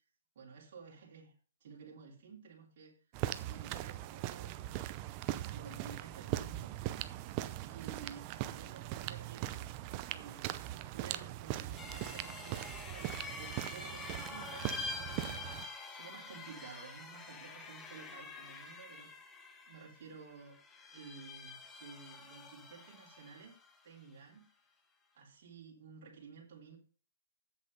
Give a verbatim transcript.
Bueno, eso es, es- si no queremos el fin, tenemos que minimizar lo, lo menos posible. Y eso hace que eh, puedan eh, hacer más fácil defender una posición sería más complicado, es más complejo según qué país en el mundo, pero me refiero eh, que los dirigentes nacionales tengan así un requerimiento mínimo